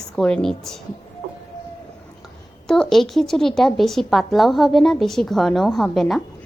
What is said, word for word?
করে নিচ্ছি। তো এই খিচুড়িটা বেশি পাতলাও হবে না, বেশি ঘনও হবে না,